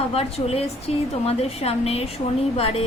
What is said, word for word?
আবার চলে এসেছি তোমাদের সামনে শনিবারে